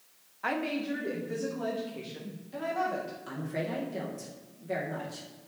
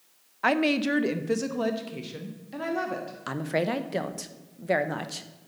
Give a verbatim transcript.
I majored in physical education, and I love it. I'm afraid I don't very much.